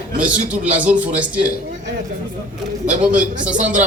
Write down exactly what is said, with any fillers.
mais surtout de la zone forestière. Mais bon, mais ça Sandra